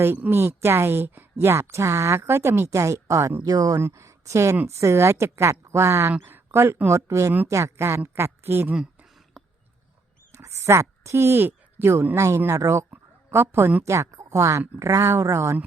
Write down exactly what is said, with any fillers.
มีใจหยาบช้าก็จะมีใจอ่อนโยนเช่นเสือจะกัดกวางก็งดเว้นจากการกัดกินสัตว์ที่อยู่ในนรกก็พ้นจากความร้าวร้อน